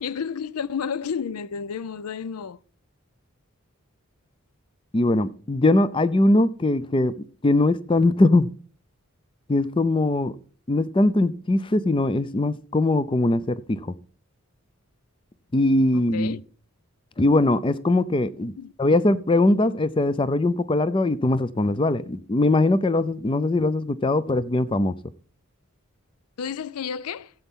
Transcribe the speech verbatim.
Yo creo que es tan malo que ni me entendemos. Ay, no. Y bueno, yo no, hay uno que, que, que no es tanto, que es como, no es tanto un chiste, sino es más como, como un acertijo. Ok. Y, y bueno, es como que te voy a hacer preguntas, eh, se desarrolla un poco largo y tú me respondes, ¿vale? Me imagino que lo has- no sé si lo has escuchado, pero es bien famoso. ¿Tú dices que yo qué?